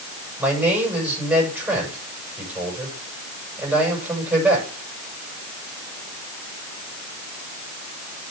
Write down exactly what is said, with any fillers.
My name is Ned Trent, he told her, and I am from Quebec.